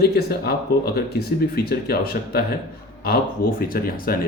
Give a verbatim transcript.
तरीके से आपको अगर किसी भी फीचर की आवश्यकता है, आप वो फीचर यहाँ से